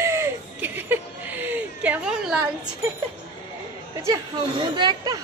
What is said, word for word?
কেমন লাগছে? বলছে হামুদে একটা